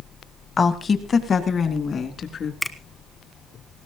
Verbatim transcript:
I'll keep the feather anyway to prove